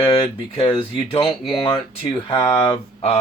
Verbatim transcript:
good because you don't want to have uh,